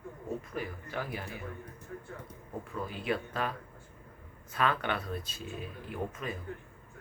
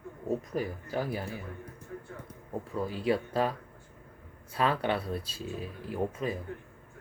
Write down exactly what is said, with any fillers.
오 퍼센트예요. 작은 게 아니에요. 오 퍼센트 이겼다. 상한가라서 그렇지. 이게 오 퍼센트예요.